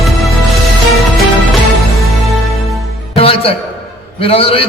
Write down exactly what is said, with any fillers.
मी Ravindra